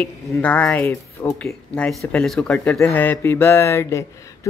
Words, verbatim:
Knife. Okay, knife से पहले इसको कट करते हैं। Happy birthday